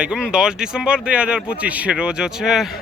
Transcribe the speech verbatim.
দশ ডিসেম্বর দুই হাজার পঁচিশ রোজ হচ্ছে